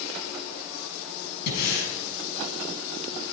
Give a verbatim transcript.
(no speech)